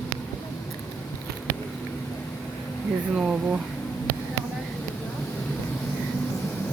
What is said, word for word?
І знову.